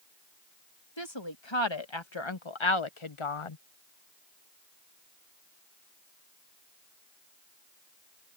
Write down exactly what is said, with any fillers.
Cicely caught it after Uncle Alec had gone.